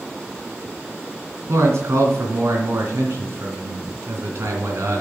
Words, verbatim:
Well, it's called for more and more attention from as the time went on.